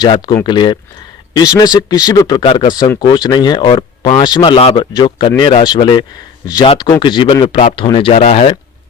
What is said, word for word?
जातकों के लिए इसमें से किसी भी प्रकार का संकोच नहीं है। और पांचवा लाभ जो कन्या राशि वाले जातकों के जीवन में प्राप्त होने जा रहा है